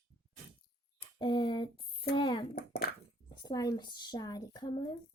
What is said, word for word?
Це слайм з шариками.